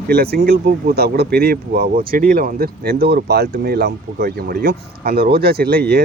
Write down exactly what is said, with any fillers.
இல்லை சிங்கிள் பூ பூத்தா கூட பெரிய பூவாவோ செடியில் வந்து எந்த ஒரு பால்ட்டுமே இல்லாமல் பூக்க வைக்க முடியும். அந்த ரோஜா செடியில் ஏ